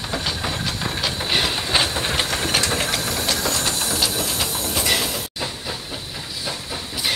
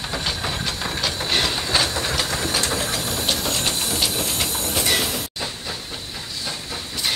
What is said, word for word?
(no speech)